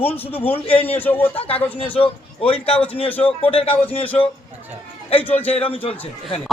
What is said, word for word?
ভুল শুধু ভুল, এই নিয়ে এসো, ও তার কাগজ নিয়ে এসো, ওই কাগজ নিয়ে এসো, কোর্টের কাগজ নিয়ে এসো, এই চলছে, এরকমই চলছে এখানে।